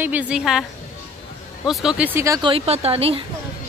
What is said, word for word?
Busy है, उसको किसी का कोई पता नहीं।